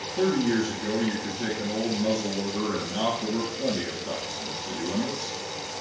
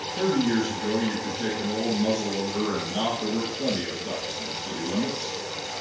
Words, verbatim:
thirty years ago, you could take an old muzzleloader and knock over plenty of ducks in city limits.